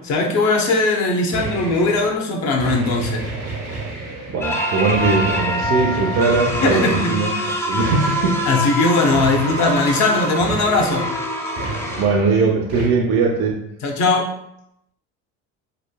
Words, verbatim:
¿Sabes qué voy a hacer, Lisandro? Me voy a ir a ver Los Sopranos entonces. Bueno, qué bueno que sí, disfrutar. Así que bueno, a disfrutarla. Lisandro, te mando un abrazo. Bueno, Diego, que estés bien, cuídate. Chao, chao.